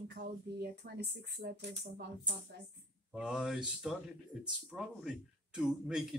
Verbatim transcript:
called the uh, twenty-six letters of alphabet? I started, it's probably to make it